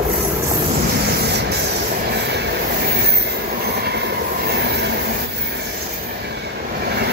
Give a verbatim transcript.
(no speech)